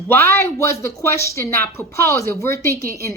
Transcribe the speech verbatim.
Why was the question not proposed if we're thinking in